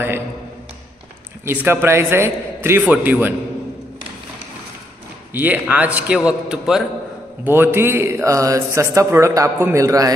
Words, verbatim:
है। इसका प्राइस है थ्री फोर्टी वन। ये आज के वक्त पर बहुत ही सस्ता प्रोडक्ट आपको मिल रहा है।